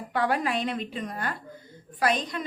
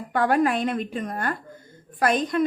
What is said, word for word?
Power நைனை விட்டுருங்க. Five hundred